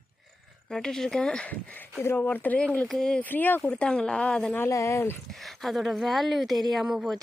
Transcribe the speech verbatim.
நட்டுட்ருக்கேன். இதில் ஒருத்தர் எங்களுக்கு ஃப்ரீயாக கொடுத்தாங்களா, அதனால் அதோடய வேல்யூ தெரியாமல் போச்சு.